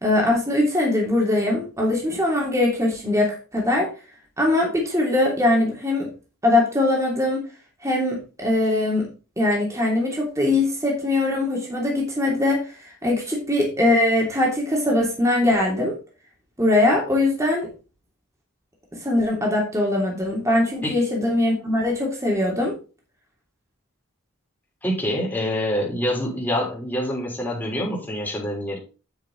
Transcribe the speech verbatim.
Ee, aslında üç senedir buradayım. Alışmış olmam gerekiyor şimdiye kadar. Ama bir türlü yani hem adapte olamadım hem e, yani kendimi çok da iyi hissetmiyorum. Hoşuma da gitmedi. Yani küçük bir e, tatil kasabasından geldim buraya. O yüzden sanırım adapte olamadım. Ben çünkü Pe- yaşadığım yeri normalde çok seviyordum. Peki e, yaz, ya- yazın mesela dönüyor musun yaşadığın yere?